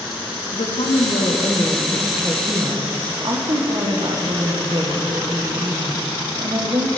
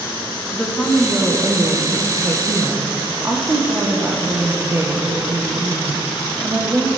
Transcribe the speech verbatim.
The Farmingdale area, like Tokyo, often thought about going together as a European, and I went